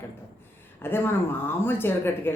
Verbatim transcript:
కడతాం. అదే మనం మామూలు చీర కట్టుకెళ్ళి